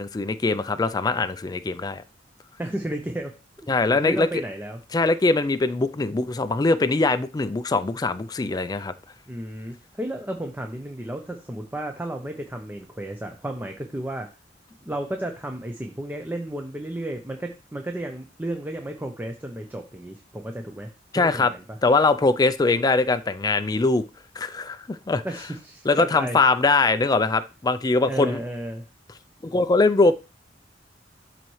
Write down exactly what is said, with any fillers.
หนังสือในเกมอะครับเราสามารถอ่านหนังสือในเกมได้หนังสือในเกมใช่แล้วในแล้วไปไหนแล้วใช่แล้วเกมมันมีเป็นบุ๊กหนึ่งบุ๊กสองบางเรื่องเป็นนิยายบุ๊กหนึ่งบุ๊กสองบุ๊กสามบุ๊กสี่อะไรเงี้ยครับอืมเฮ้ยแล้วเออผมถามนิดนึงดิแล้วถ้าสมมติว่าถ้าเราไม่ไปทำเมนเควสอะความหมายก็คือว่าเราก็จะทำไอ้สิ่งพวกนี้เล่นวนไปเรื่อยๆมันก็มันก็จะยังเรื่องก็ยังไม่ progress จนไปจบอย่างนี้ผมเข้าใจถูกไหมใช่ครับแต่ว่าเรา progress ตัวเองได้ด้วยการแต่งงานมีลูก แล้วก็ทำฟาร์มได้นึกออกไหมครับบางทีก็บางคนบางคนเขาเล่นโรบ